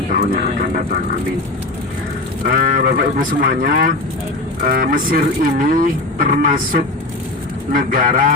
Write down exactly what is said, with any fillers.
tahun yang akan datang. Amin. uh, Bapak Ibu semuanya, uh, Mesir ini termasuk negara